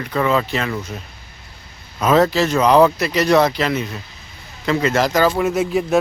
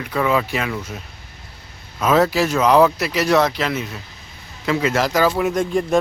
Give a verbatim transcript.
કરવા ક્યાંનું છે હવે કહેજો, આ વખતે કહેજો આ ક્યાંની છે, કેમ કે દાતાર બાપુની જગ્યાએ